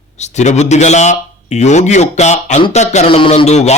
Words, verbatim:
స్థిరబుద్ధి గల యోగి యొక్క అంతఃకరణమునందు